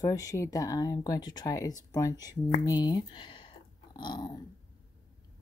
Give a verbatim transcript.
First shade that I'm going to try is Brunch Me. Um,